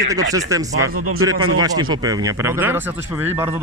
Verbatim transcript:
tego przestępstwa, które pan właśnie popełnia, prawda? Mogę teraz ja coś powiedzieć? Bardzo